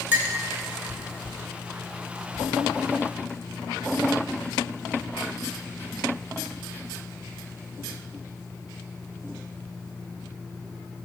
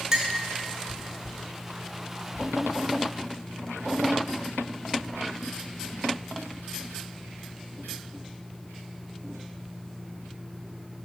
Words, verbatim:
(no speech)